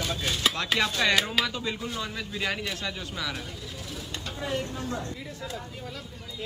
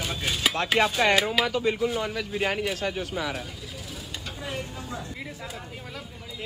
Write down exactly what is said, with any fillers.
बाकी आपका एरोमा तो बिल्कुल नॉनवेज बिरयानी जैसा है जो उसमें आ रहा है।